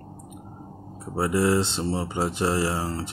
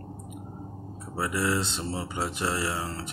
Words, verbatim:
Kepada semua pelajar yang